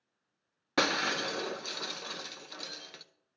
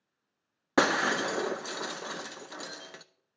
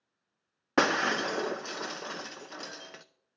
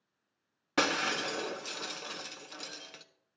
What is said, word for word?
(no speech)